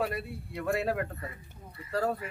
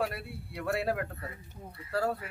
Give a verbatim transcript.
అనేది ఎవరైనా పెట్టచ్చు. ఉత్తరం